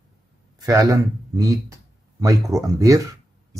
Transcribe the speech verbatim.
فعلا مية مايكرو أمبير